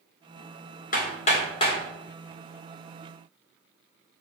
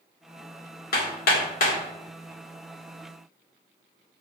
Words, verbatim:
(no speech)